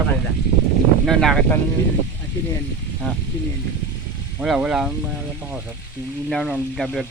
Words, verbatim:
Kanila. Na nakita ni Sino yan? Ha? Sino yan? Wala, wala. Wala pang kausap. Hindi na nung nablog